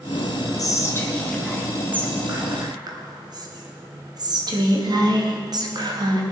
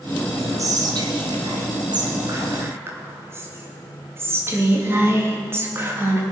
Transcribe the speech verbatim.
Streetlights crackles, streetlights crackle.